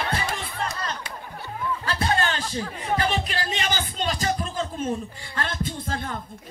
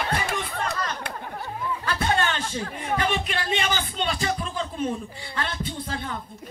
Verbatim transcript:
ataraje ndamubwira niyo abasimu baca ku rugo rw'umuntu aratuza ntavuga